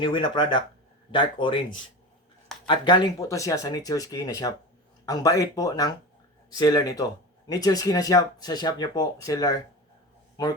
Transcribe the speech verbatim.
New na product, dark orange. At galing po to siya sa Nature Skin na shop. Ang bait po ng seller nito. Nature Skin na shop, sa shop niya po, seller